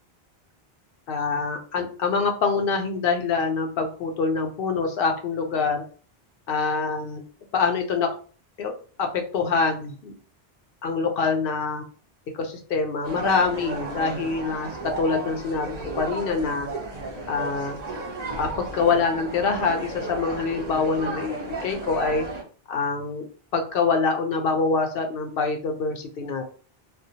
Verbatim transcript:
Ah, ang ang mga pangunahing dahilan ng pagputol ng puno sa aking lugar, ah, paano ito nak yu apektuhan ang lokal na ekosistema, marami. Dahil nga katulad ng sinabi ko kanina na, ah, ah, pagkawala ng tirahan, isa sa mga halimbawa na maibibigay ko ay ang pagkawala o nababawasan ng biodiversity natin.